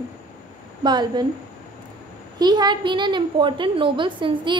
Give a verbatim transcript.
Balban. He had been an important noble since the